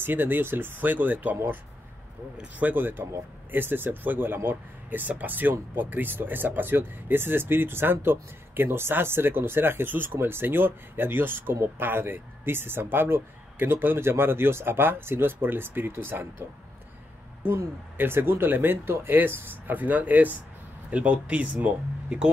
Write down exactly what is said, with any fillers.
Sienten ellos el fuego de tu amor, ¿no? El fuego de tu amor. Ese es el fuego del amor, esa pasión por Cristo, esa pasión. Ese es el Espíritu Santo que nos hace reconocer a Jesús como el Señor y a Dios como Padre. Dice San Pablo que no podemos llamar a Dios Abba si no es por el Espíritu Santo. Un, el segundo elemento es, al final, es el bautismo. ¿Y cómo